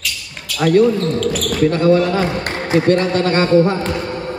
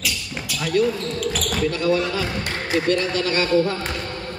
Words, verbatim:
Ayun, pinakawalangan. Si Piranta nakakuha.